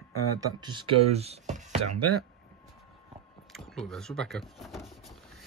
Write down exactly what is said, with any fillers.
Uh, that just goes down there. Look, there's Rebecca.